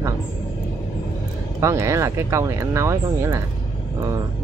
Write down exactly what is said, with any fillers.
Không. Có nghĩa là cái câu này anh nói có nghĩa là uh,